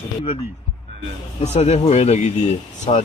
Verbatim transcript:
वाली ऐसा देखो ये लगी थी